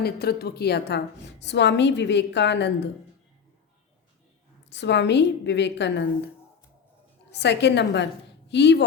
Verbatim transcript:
नेतृत्व किया था? स्वामी विवेकानंद। स्वामी विवेकानंद। सेकेंड नंबर, ही